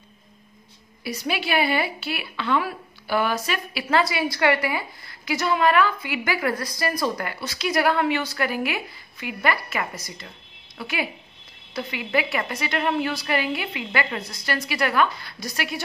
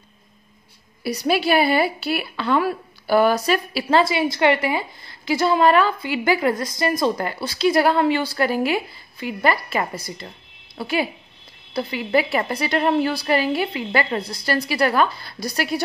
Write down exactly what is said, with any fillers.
इसमें क्या है कि हम आ, सिर्फ इतना चेंज करते हैं कि जो हमारा फीडबैक रेजिस्टेंस होता है उसकी जगह हम यूज़ करेंगे फीडबैक कैपेसिटर। ओके, तो फीडबैक कैपेसिटर हम यूज़ करेंगे फीडबैक रेजिस्टेंस की जगह, जिससे कि